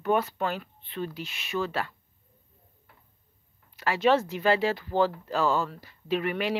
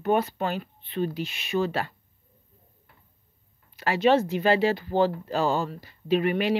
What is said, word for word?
bust point to the shoulder. I just divided what um the remaining